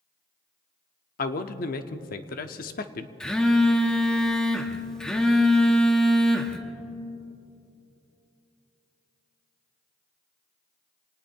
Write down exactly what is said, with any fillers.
I wanted to make him think that I suspected.